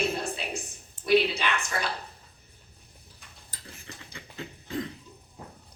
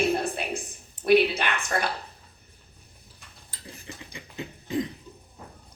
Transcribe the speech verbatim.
those things. We needed to ask for help.